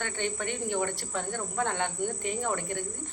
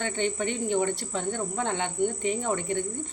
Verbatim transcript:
Try பண்ணி நீங்கள் உடைச்சி பாருங்கள், ரொம்ப நல்லாயிருக்குங்க. தேங்காய் உடைக்கிறதுக்கு